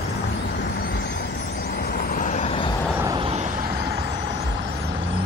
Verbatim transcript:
(no speech)